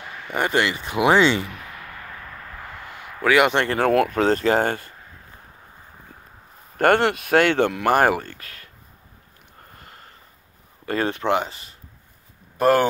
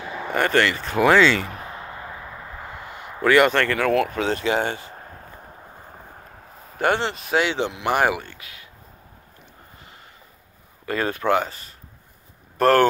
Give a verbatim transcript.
That thing's clean. What do y'all thinking they want for this, guys? Doesn't say the mileage. Look at this price. Boom.